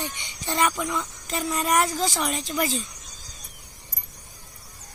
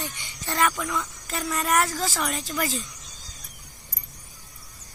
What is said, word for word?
तर आपण करणार आहे आज घोसावळ्याची भजी.